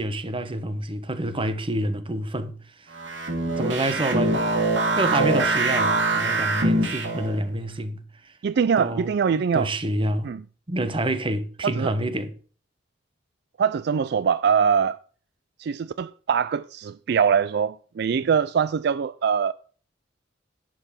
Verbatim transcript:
有学到一些东西，特别是关于 P 人的部分。总的来说，我们各方面都需要，两面性或者两面性，一定要，一定要，一定要都需要，嗯，人才会可以平衡一点。或者这么说吧，呃，其实这八个指标来说，每一个算是叫做呃